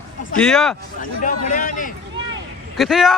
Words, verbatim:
ਕੀ ਆ ਕਿੱਥੇ ਆ